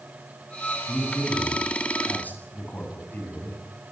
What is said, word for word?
"You too?" asked the corporal eagerly.